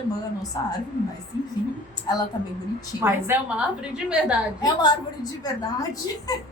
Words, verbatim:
a nossa árvore, mas enfim, ela tá bem bonitinha. Mas é uma árvore de verdade. É uma árvore de verdade.